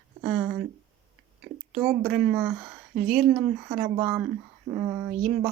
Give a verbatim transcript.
добрим, вірним рабам, їм багато